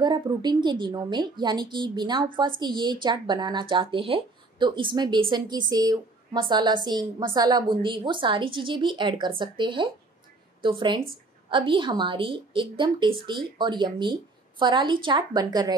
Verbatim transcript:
अगर आप रूटीन के दिनों में यानी कि बिना उपवास के ये चाट बनाना चाहते हैं तो इसमें बेसन की सेव, मसाला सिंग, मसाला बूंदी वो सारी चीज़ें भी ऐड कर सकते हैं। तो फ्रेंड्स, अब ये हमारी एकदम टेस्टी और यम्मी फराली चाट बनकर रेडी